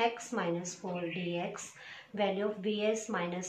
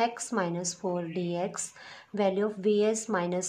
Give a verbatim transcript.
x minus four dx, value of vs minus